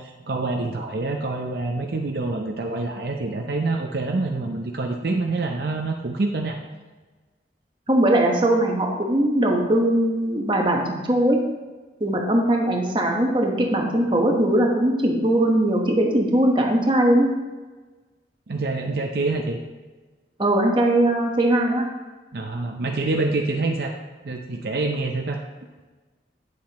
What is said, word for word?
coi qua điện thoại á, coi qua mấy cái video mà người ta quay lại á, thì đã thấy nó ok lắm rồi, nhưng mà mình đi coi trực tiếp mới thấy là nó nó khủng khiếp cỡ nào. Không, với lại là show này họ cũng đầu tư bài bản chỉnh chu ấy, từ mặt âm thanh, ánh sáng cho đến kịch bản sân khấu các thứ là cũng chỉnh chu hơn nhiều. Chị thấy chỉnh chu hơn cả anh trai ấy. Anh trai anh trai kia hả chị? Ờ, anh trai uh, xê hai á. À, mà chị đi bên kia chị thấy sao? Chị kể em nghe thử coi.